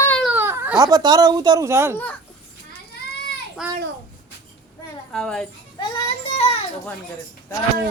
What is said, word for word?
હા પણ તારા ઉતારું ચાલ પાડો આવાજ પેલા અંદર ઓપન કરે તારા